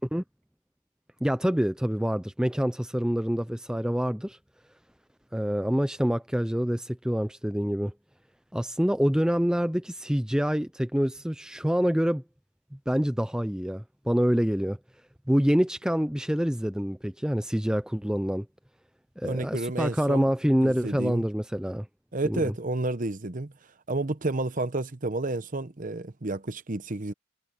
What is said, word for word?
Hı hı. Ya tabii tabii vardır. Mekan tasarımlarında vesaire vardır. Ee, ama işte makyajla da destekliyorlarmış dediğin gibi. Aslında o dönemlerdeki C G I teknolojisi şu ana göre bence daha iyi ya. Bana öyle geliyor. Bu yeni çıkan bir şeyler izledin mi peki? Hani C G I kullanılan. Örnek Ee, veriyorum, süper en kahraman son filmleri izlediğim. falandır mesela. Evet, evet, Bilmiyorum. onları da izledim. Ama bu temalı, fantastik temalı en son e, yaklaşık yedi sekiz yıl